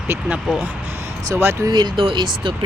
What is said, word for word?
Pit na po. So what we will do is to